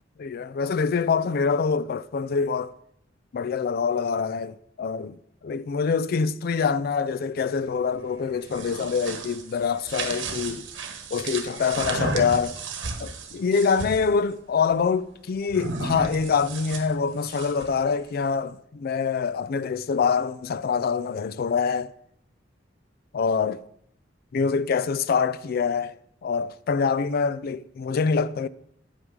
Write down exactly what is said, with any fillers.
सही है। वैसे देसी हिप हॉप से मेरा तो बचपन से ही बहुत बढ़िया लगाव लगा रहा है। और लाइक मुझे उसकी हिस्ट्री जानना, जैसे कैसे दो हज़ार दो पे विच परदेसा में आई थी, द रैप स्टार आई थी, उसकी चुप्पा सुना सा प्यार, ये गाने वो ऑल अबाउट कि हाँ एक आदमी है वो अपना स्ट्रगल बता रहा है कि हाँ मैं अपने देश से बाहर हूँ, सत्रह साल में घर छोड़ा है, और म्यूजिक कैसे स्टार्ट किया है। और पंजाबी में लाइक मुझे नहीं लगता